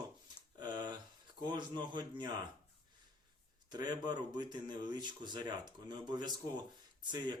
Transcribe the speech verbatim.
е, кожного дня треба робити невеличку зарядку. Не обов'язково це як